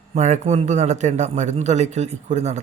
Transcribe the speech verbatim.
മഴയ്ക്ക് മുൻപ് നടത്തേണ്ട മരുന്ന് തളിക്കൽ ഇക്കുറി നടത്തി.